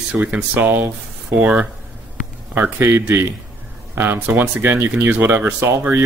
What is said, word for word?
so we can solve for our K D. Um, so once again, you can use whatever solver you